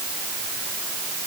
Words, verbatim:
(no speech)